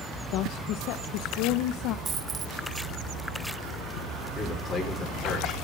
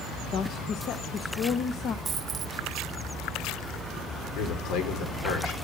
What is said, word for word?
Thus we set the swarming sun. Here's a plate with a perch.